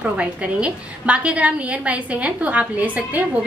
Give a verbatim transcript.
Provide करेंगे। बाकी अगर आप नियर बाय से हैं तो आप ले सकते हैं, वो